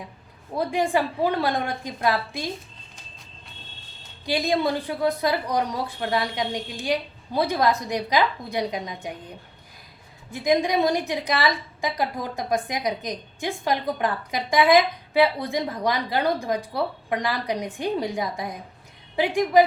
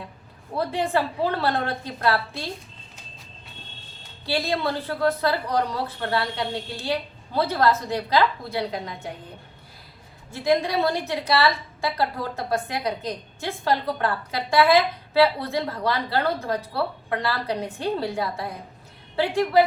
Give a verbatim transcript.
उस दिन संपूर्ण मनोरथ की प्राप्ति के लिए मनुष्य को स्वर्ग और मोक्ष प्रदान करने के लिए मुझ वासुदेव का पूजन करना चाहिए। जितेंद्र मुनि चिरकाल तक कठोर तपस्या करके जिस फल को प्राप्त करता है वह उस दिन भगवान गरुड़ ध्वज को प्रणाम करने से ही मिल जाता है। पृथ्वी पर